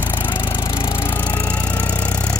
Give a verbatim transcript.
(no speech)